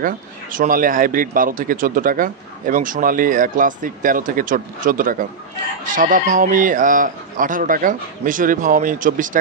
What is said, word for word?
টাকা, সোনালী হাইব্রিড বারো থেকে চোদ্দো টাকা এবং সোনালী ক্লাসিক তেরো থেকে চোদ্দো টাকা। সাদা ফাহমি আঠারো টাকা, মিশরি ফাহমি চব্বিশ টাকা।